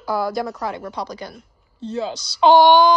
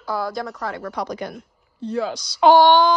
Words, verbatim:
Uh, Democratic, Republican. Yes. Oh!